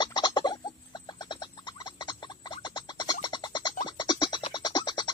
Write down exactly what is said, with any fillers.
(no speech)